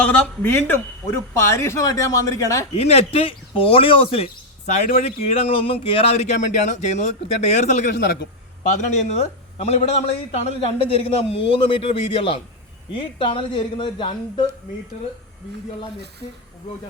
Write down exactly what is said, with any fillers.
സ്വാഗതം. വീണ്ടും ഒരു പരീക്ഷണമായിട്ട് ഞാൻ വന്നിരിക്കുകയാണ്. ഈ നെറ്റ് പോളിഹൗസിൽ സൈഡ് വഴി കീടങ്ങളൊന്നും കയറാതിരിക്കാൻ വേണ്ടിയാണ് ചെയ്യുന്നത്. കൃത്യമായിട്ട് എയർ സർക്കുലേഷൻ നടക്കും. അപ്പോൾ അതിനാണ് ചെയ്യുന്നത്. നമ്മളിവിടെ നമ്മൾ ഈ ടണൽ രണ്ടും ചേരിക്കുന്നത് മൂന്ന് മീറ്റർ വീതിയുള്ളതാണ്. ഈ ടണൽ ചേരിക്കുന്നത് രണ്ട് മീറ്റർ വീതിയുള്ള നെറ്റ് ഉപയോഗിച്ചാണ്